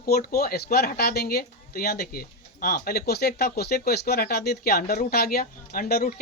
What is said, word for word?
coat को square हटा देंगे तो यहाँ देखिए, हाँ पहले कोसेक था, कोसेक को स्क्वायर हटा दिए तो क्या अंडर रूट आ गया, अंडर रूट